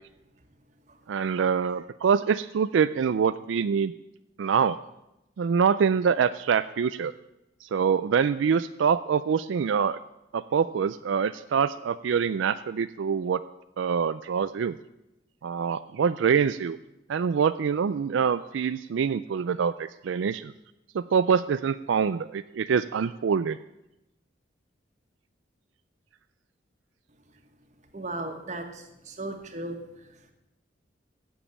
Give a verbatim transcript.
And uh, because it's rooted in what we need now, not in the abstract future. So when we stop uh, forcing uh, a purpose, uh, it starts appearing naturally through what uh, draws you, uh, what drains you, and what you know uh, feels meaningful without explanation. So purpose isn't found; it, it is unfolded. Wow, that's so true.